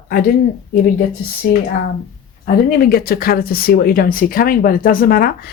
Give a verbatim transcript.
I didn't even get to see, um, I didn't even get to cut it to see what you don't see coming, but it doesn't matter.